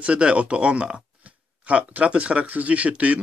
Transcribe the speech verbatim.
C D, oto ona. Ha, trapez charakteryzuje się tym,